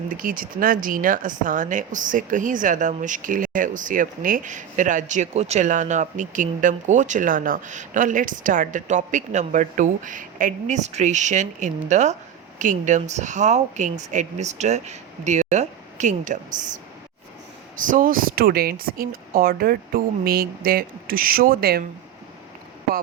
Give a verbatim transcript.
ज़िंदगी जितना जीना आसान है उससे कहीं ज़्यादा मुश्किल है उसे अपने राज्य को चलाना, अपनी किंगडम को चलाना। Now let's start the topic number two, administration in the kingdoms, how Kings administer there kingdoms. So students, in order to make them, to show them